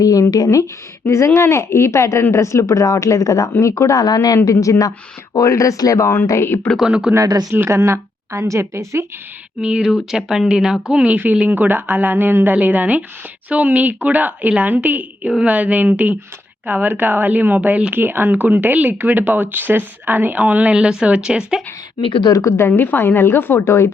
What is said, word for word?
ఏంటి అని. నిజంగానే ఈ ప్యాటర్న్ డ్రెస్సులు ఇప్పుడు రావట్లేదు కదా, మీకు కూడా అలానే అనిపించిందా ఓల్డ్ డ్రెస్సులే బాగుంటాయి ఇప్పుడు కొనుక్కున్న డ్రెస్సుల కన్నా అని చెప్పేసి మీరు చెప్పండి నాకు, మీ ఫీలింగ్ కూడా అలానే ఉందా లేదా అని. సో మీకు కూడా ఇలాంటి అదేంటి కవర్ కావాలి మొబైల్కి అనుకుంటే లిక్విడ్ పౌచెస్ అని ఆన్లైన్లో సెర్చ్ చేస్తే మీకు దొరుకుద్దండి ఫైనల్గా ఫోటో అయితే.